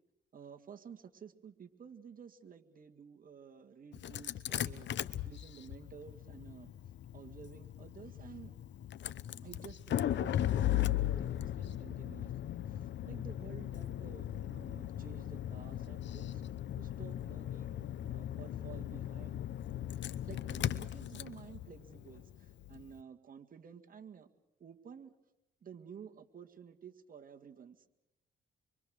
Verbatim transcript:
Uh, for some successful people, they just like they do uh, read books, uh, listen the mentors, and uh, observing others, and it just practice small things like continuously. Like the world that uh, chase the past and just stop learning uh, what fall behind. Like it keeps the mind flexible and uh, confident and uh, open the new opportunities for everyone's.